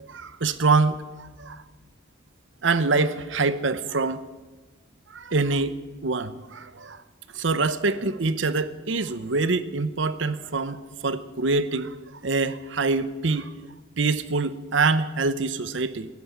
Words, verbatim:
strong and life hyper from anyone. So respecting each other is very important from, for creating a happy, peaceful and healthy society.